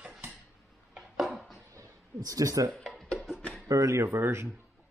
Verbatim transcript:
It's just a earlier version.